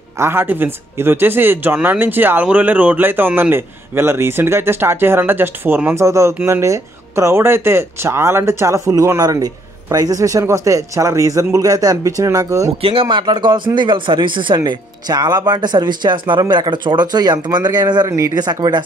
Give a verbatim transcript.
ఆహా టిఫిన్స్ ఇది వచ్చేసి జొన్నాడ నుంచి ఆలమూరు వెళ్ళే రోడ్లో అయితే ఉందండి. వీళ్ళ రీసెంట్గా అయితే స్టార్ట్ చేశారంట, జస్ట్ ఫోర్ మంత్స్ అవుతా అవుతుందండి. క్రౌడ్ అయితే చాలా అంటే చాలా ఫుల్గా ఉన్నారండి. ప్రైసెస్ విషయానికి వస్తే చాలా రీజనబుల్గా అయితే అనిపించింది నాకు. ముఖ్యంగా మాట్లాడుకోవాల్సింది వీళ్ళ సర్వీసెస్ అండి. చాలా బాగా సర్వీస్ చేస్తున్నారు. మీరు అక్కడ చూడొచ్చు, ఎంతమందికి అయినా సరే నీట్గా చక్కబెట్టేస్తారు.